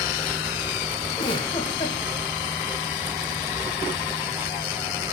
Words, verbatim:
(no speech)